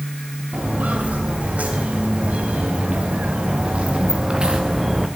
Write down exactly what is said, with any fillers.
(no speech)